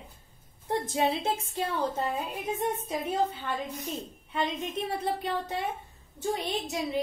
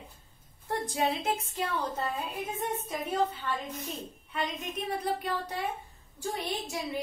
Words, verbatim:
तो जेनेटिक्स क्या होता है? It is a study of heredity. Heredity मतलब क्या होता है? जो एक जनरेशन